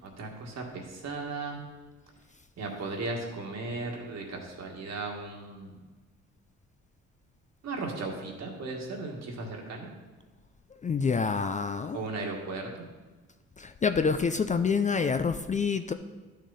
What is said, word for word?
Otra cosa pesada. Ya podrías comer de casualidad un, un arroz chaufita, puede ser, de un chifa cercano. Ya. O un aeropuerto. Ya, pero es que eso también hay arroz frito.